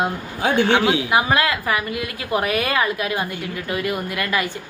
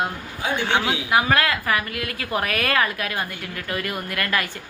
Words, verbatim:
നമ്മളെ ഫാമിലിയിലേക്ക് കുറേ ആൾക്കാർ വന്നിട്ടുണ്ട് കേട്ടോ, ഒരു ഒന്ന് രണ്ടാഴ്ച